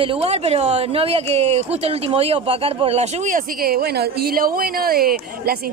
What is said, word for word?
El lugar, pero no había que justo el último día opacar por la lluvia, así que bueno, y lo bueno de las